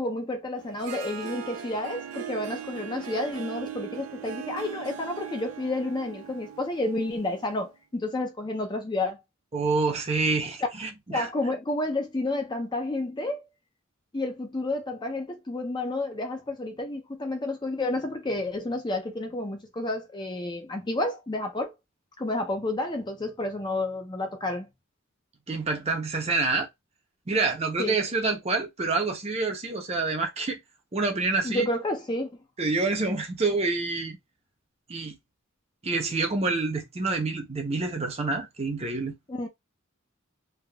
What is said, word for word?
muy fuerte a la escena donde eligen qué ciudades, porque van a escoger una ciudad y uno de los políticos que está ahí dice, ay no, esta no porque yo fui de luna de miel con mi esposa y es muy linda, esa no, entonces escogen otra ciudad. Oh, sí. O sea, o sea como, como el destino de tanta gente y el futuro de tanta gente estuvo en manos de esas personitas y justamente nos cogieron eso porque es una ciudad que tiene como muchas cosas eh, antiguas de Japón, como de Japón feudal, entonces por eso no, no la tocaron. Qué impactante esa escena, ¿eh? Mira, no creo sí. que haya sido tal cual, pero algo así debe haber sido, o sea, además que una opinión así yo creo que sí. se dio en ese momento y, y, y decidió como el destino de, mil, de miles de personas, que increíble. Mm.